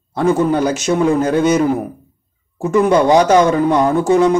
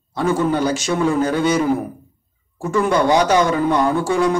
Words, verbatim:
అనుకున్న లక్ష్యములు నెరవేరును. కుటుంబ వాతావరణము అనుకూలము